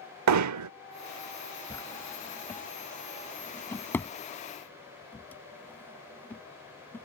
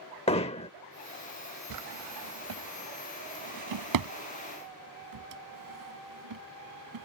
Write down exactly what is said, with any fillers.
(no speech)